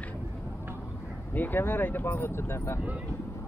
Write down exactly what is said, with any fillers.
Ni camera ito pa mo sa data.